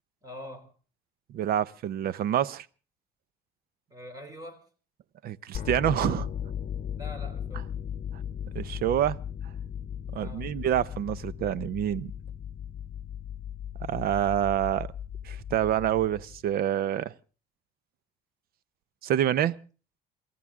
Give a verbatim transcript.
اه. بيلعب في ال... في النصر. آه، ايوه. كريستيانو. لا لا مش هو. مش هو. اه. مين بيلعب في النصر تاني؟ مين؟ آه... مش متابع انا قوي بس آه... ساديو ماني.